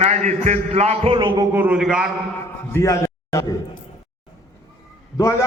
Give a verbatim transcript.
जिससे लाखों लोगों को रोजगार दिया जाए। दो हजार